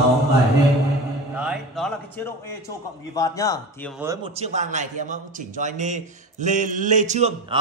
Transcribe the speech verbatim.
sáu bài đêm. Đấy, đó là cái chế độ echo cộng vì vạt nhá. Thì với một chiếc vàng này thì em cũng chỉnh cho anh Lê Lê Lê Trương. Đó.